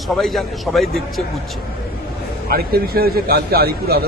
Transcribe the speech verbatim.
সবাই জানে, সবাই দেখছে, বুঝছে। আরেকটা বিষয় হচ্ছে কালকে আলিপুর